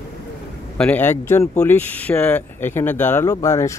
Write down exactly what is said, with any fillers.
মানে একজন পুলিশ এখানে দাঁড়ালো, মানে